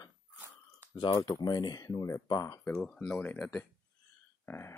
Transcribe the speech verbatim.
zal tuk mai ni nu le pa pel no nei na te